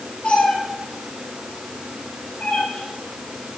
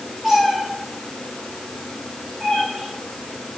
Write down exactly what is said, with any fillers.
(no speech)